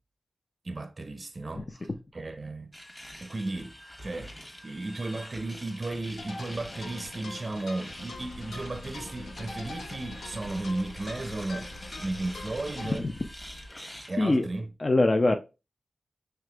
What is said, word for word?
i batteristi, no? Sì. E, e quindi, cioè, i, i tuoi batteri- i tuoi, i tuoi batteristi, diciamo, i, i- i tuoi batteristi preferiti sono quindi Nick Mason dei Pink Floyd e Sì, altri? allora guarda.